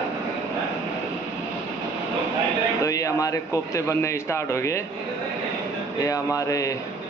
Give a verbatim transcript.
तो ये हमारे कोफ्ते बनने स्टार्ट हो गए। ये हमारे